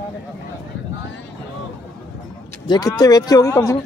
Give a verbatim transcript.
ये कितने वेट की होगी कम से कम?